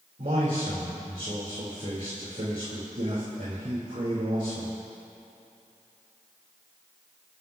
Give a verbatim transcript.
My son was also face to face with death, and he prayed also.